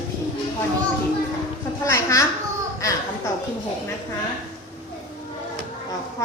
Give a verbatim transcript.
ข้อนี้ผิดเท่าไหร่คะอ่าคำตอบคือหกนะคะตอบข้อ